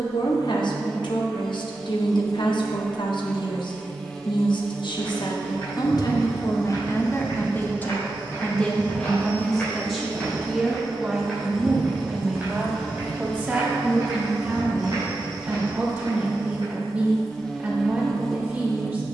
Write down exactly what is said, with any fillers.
The world has progressed during the past four thousand years, means she sat in one tiny corner under a big tub, and then I noticed that she appeared quite unmoved in my lap, but sat looking calmly and alternately at me and one of the figures